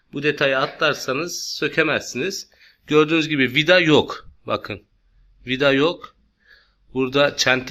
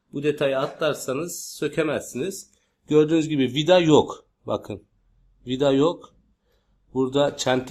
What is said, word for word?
Bu detayı atlarsanız sökemezsiniz. Gördüğünüz gibi vida yok. Bakın. Vida yok. Burada çentik